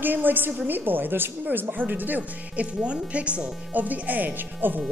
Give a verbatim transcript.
game like Super Meat Boy, though Super Meat Boy is harder to do. If one pixel of the edge of